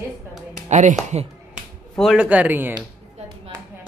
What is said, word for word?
अरे फोल्ड कर रही हैं।